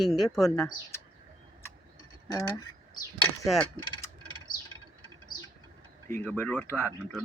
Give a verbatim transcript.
จริงได้เพิ่นนะแซ่บทิ้งกับเบิดรสชาติมัน